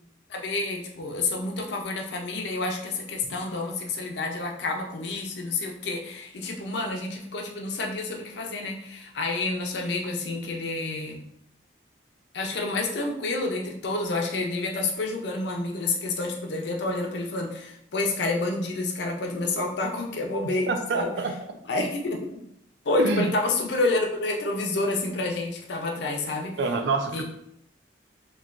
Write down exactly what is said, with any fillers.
saber, tipo, eu sou muito a favor da família e eu acho que essa questão da homossexualidade, ela acaba com isso e não sei o quê. E tipo, mano, a gente ficou, tipo, não sabia sobre o que fazer, né? Aí nosso amigo, assim, que ele... eu acho que era o mais tranquilo dentre todos, eu acho que ele devia estar super julgando meu amigo nessa questão, tipo, devia estar olhando pra ele falando, pô, esse cara é bandido, esse cara pode me assaltar a qualquer momento, sabe? Aí, pô, tipo, ele tava super olhando pro retrovisor, assim, pra gente que tava atrás, sabe? Ah, nossa, eu fico E